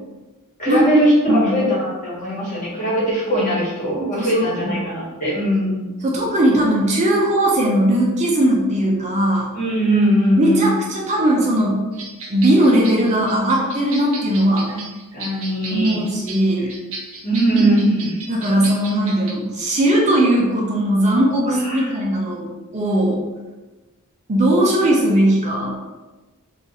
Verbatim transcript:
比べる人が増えたなって思いますよね。比べて不幸になる人が増えそうそう。たんじゃないかなって。うん。そう、特に多分中高生のルッキズムっていうか、うんうんうんうん。めちゃくちゃ多分その美のレベルが上がってるなっていうのは確か思うに。し、うん。だからその、なんていうの、知るということの残酷さみたいなのをどう処理すべきか